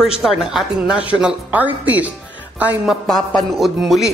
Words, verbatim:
superstar ng ating national artist ay mapapanood muli